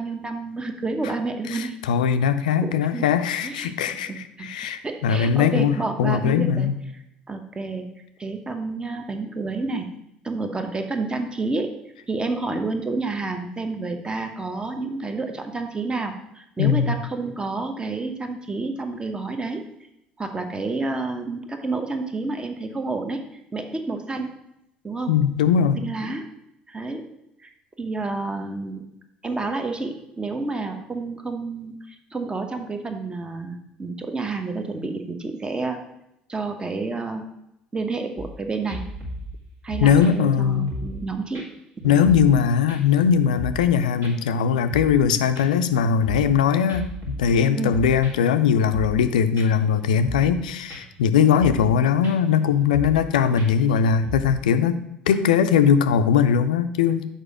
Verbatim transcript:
nhiêu năm cưới của ba mẹ luôn. Thôi nó khác, cái đó khác. Mà mình đấy Ok, cũng bỏ cũng qua hợp cái lý việc mà. đấy. Ok, thế xong nhá, bánh cưới này, xong rồi còn cái phần trang trí ấy, thì em hỏi luôn chỗ nhà hàng xem người ta có những cái lựa chọn trang trí nào. Ừ. Nếu người ta không có cái trang trí trong cái gói đấy, hoặc là cái ờ, các cái mẫu trang trí mà em thấy không ổn đấy, mẹ thích màu xanh đúng Ừ, không, đúng màu rồi. xanh lá đấy, thì ờ, em báo lại cho chị, nếu mà không không không có trong cái phần ờ, chỗ nhà hàng người ta chuẩn bị thì chị sẽ cho cái ờ, liên hệ của cái bên này, hay là Nếu ờ, em cho nhóm chị. nếu như mà nếu như mà mà cái nhà hàng mình chọn là cái Riverside Palace mà hồi nãy em nói á, thì em Ừ. từng đi ăn chỗ đó nhiều lần rồi, đi tiệc nhiều lần rồi, thì em thấy những cái gói dịch vụ ở đó nó cũng nó nó, nó cho mình những gọi là sao ta, kiểu nó thiết kế theo nhu cầu của mình luôn á, chứ